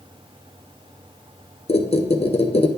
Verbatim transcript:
(no speech)